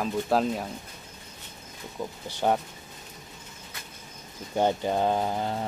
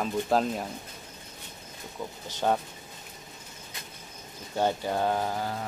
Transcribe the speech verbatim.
rambutan yang cukup besar. Juga ada